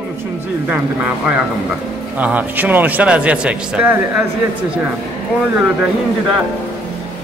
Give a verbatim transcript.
üçüncü ildəndir mənim ayağımda. Aha, iki min on üçdən əziyyət çəkirsən. Bəli, əziyyət çəkirəm. Ona görə də indi də